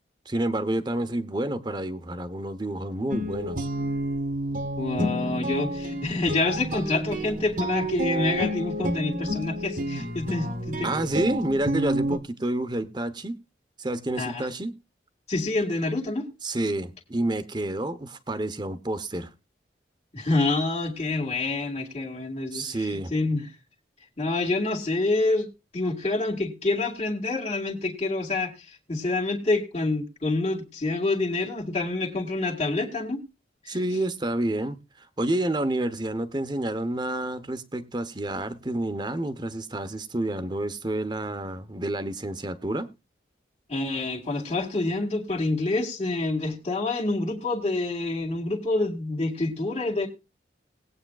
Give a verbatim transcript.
Sin embargo, yo también soy bueno para dibujar, hago unos dibujos muy buenos. Wow, yo, yo a veces contrato gente para que me haga dibujos de mis personajes. Este, este- Ah, sí, mira que yo hace poquito dibujé a Itachi. ¿Sabes quién es ah, Itachi? sí, sí, el de Naruto, ¿no? Sí, y me quedó, uf, parecía un póster. Oh, qué buena, qué buena. Sí, Sí, no, yo no sé dibujar, aunque quiero aprender, realmente quiero, o sea, sinceramente, cuando, cuando si hago dinero, también me compro una tableta, ¿no? sí, está bien. Oye, ¿y en la universidad no te enseñaron nada respecto hacia artes ni nada mientras estabas estudiando esto de la, de la licenciatura? Eh, cuando estaba estudiando para inglés, eh, estaba en un grupo de, en un grupo de, de escritura y de